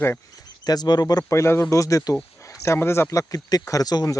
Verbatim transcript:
आहे. त्याचबरोबर पहिला जो डोस देतो त्यामध्येच आपला कित्येक खर्च होऊन जातो.